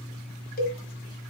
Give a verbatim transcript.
(no speech)